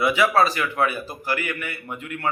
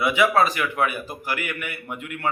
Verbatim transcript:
રજા પાડશે અઠવાડિયા તો ફરી એમને મજૂરી